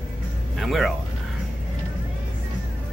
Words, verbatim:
And we're on.